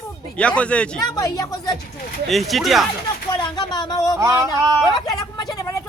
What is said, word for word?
yakoze eki yakoze eki tuuke ekitia ino kola nga mama wo mwana webakala ku machane